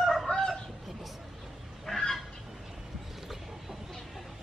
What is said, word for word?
(no speech)